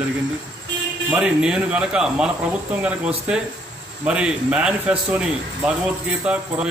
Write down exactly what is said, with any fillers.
జరిగింది. మరి నేను గనక మన ప్రభుత్వం గనక వస్తే మరి మేనిఫెస్టోని భగవద్గీత